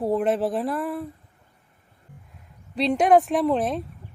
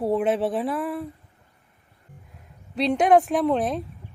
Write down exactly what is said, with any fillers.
कोवळं आहे बघा ना. विंटर असल्यामुळे